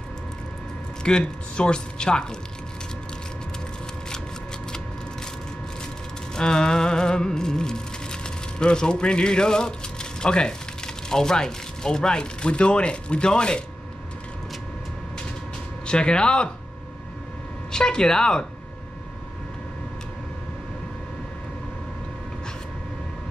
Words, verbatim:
good source of chocolate. Um, let's open it up. Okay, all right, all right, we're doing it, we're doing it. Check it out. Check it out.